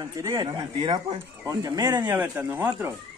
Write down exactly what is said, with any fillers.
¿Quieren? No, mentira, pues. Porque miren, y a ver, nosotros